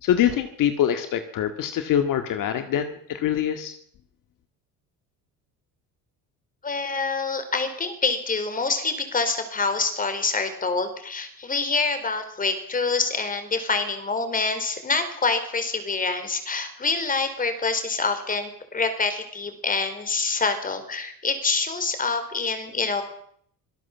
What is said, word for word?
So do you think people expect purpose to feel more dramatic than it really is? Well, I think they do, mostly because of how stories are told. We hear about breakthroughs and defining moments, not quite perseverance. Real life purpose is often repetitive and subtle. It shows up in, you know,